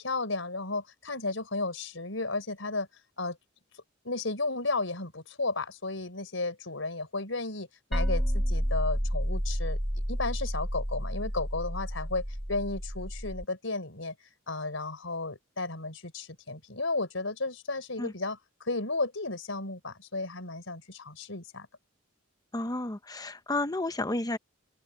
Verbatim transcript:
漂亮，然后看起来就很有食欲，而且它的，呃，做那些用料也很不错吧，所以那些主人也会愿意买给自己的宠物吃。一般是小狗狗嘛，因为狗狗的话才会愿意出去那个店里面，呃，然后带它们去吃甜品。因为我觉得这算是一个嗯。比较可以落地的项目吧，所以还蛮想去尝试一下的。哦，啊，那我想问一下